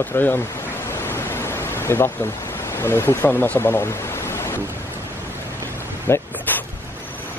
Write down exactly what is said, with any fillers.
Tröjan i vatten. Men det är fortfarande en massa banan. Nej.